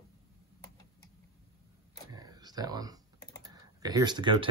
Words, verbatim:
There's that one. Okay, here's the Gotek.